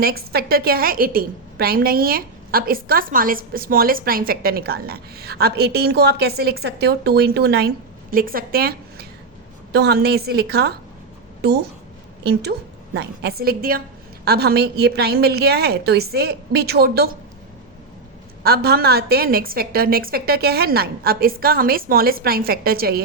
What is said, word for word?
Next factor क्या है, eighteen, prime नहीं है। अब इसका स्मॉलेस्ट स्मॉलेस्ट प्राइम फैक्टर निकालना है। अब एटीन को आप कैसे लिख सकते हो, टू इंटू नाइन लिख सकते हैं। तो हमने इसे लिखा टू इंटू नाइन, ऐसे लिख दिया। अब हमें ये प्राइम मिल गया है तो इसे भी छोड़ दो। अब हम आते हैं नेक्स्ट फैक्टर। नेक्स्ट फैक्टर क्या है, नाइन। अब इसका हमें स्मॉलेस्ट प्राइम फैक्टर चाहिए।